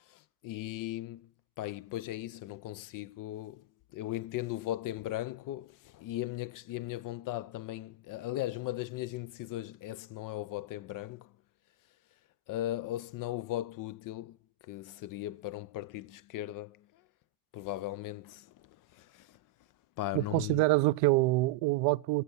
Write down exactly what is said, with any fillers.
E, pá, e depois é isso, eu não consigo. Eu entendo o voto em branco e a minha, e a minha vontade também. Aliás, uma das minhas indecisões é se não é o voto em branco, uh, ou se não o voto útil, que seria para um partido de esquerda, provavelmente. Pá, eu não... Consideras o que? O, o voto